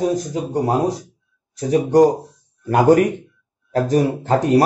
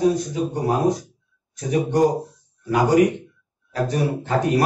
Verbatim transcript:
একজন সুযোগ্য মানুষ, সুযোগ্য নাগরিক, একজন খাঁটি